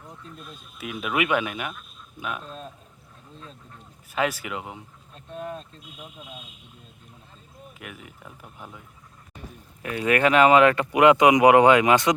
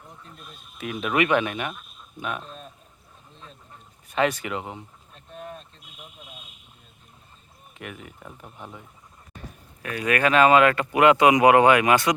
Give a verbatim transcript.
তিনটা রুই পায় নাই না না সাইজ কিরকম কেজি? তাহলে তো ভালোই। এই যে এখানে আমার একটা পুরাতন বড় ভাই মাসুদ